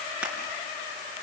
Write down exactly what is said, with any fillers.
(no speech)